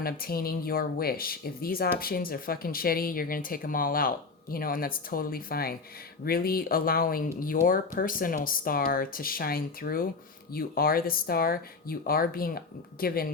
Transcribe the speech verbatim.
obtaining your wish. If these options are fucking shitty, you're going to take them all out, you know, and that's totally fine. Really allowing your personal star to shine through. You are the star. You are being given